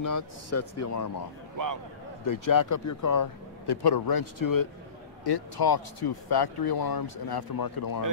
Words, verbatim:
Nut sets the alarm off. Wow. They jack up your car, they put a wrench to it, it talks to factory alarms and aftermarket alarms.